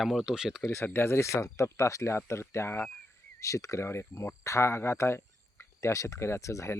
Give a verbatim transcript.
त्यामुळे तो शेतकरी सध्या जरी संतप्त असला तर त्या शेतकऱ्यावर एक मोठा आघात आहे. त्या शेतकऱ्याचं झालेलं